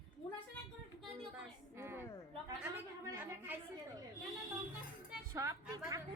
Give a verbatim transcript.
সব